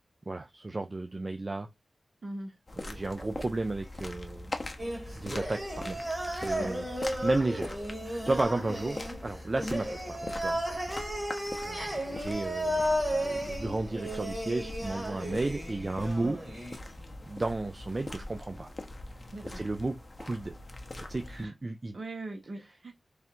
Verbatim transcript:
Voilà, ce genre de de mail-là. Mmh mh. Heu, j'ai un gros problème avec, heu, des attaques par mail, heu, même légères. Tu vois, par exemple, un jour alors là, c'est ma faute, par contre, tu vois? J'ai, heu, le grand directeur du siège qui m'envoie un mail et il y a un mot dans son mail que je comprends pas. C'est le mot quid, tu sais, Q U I. Oui, oui, oui, oui.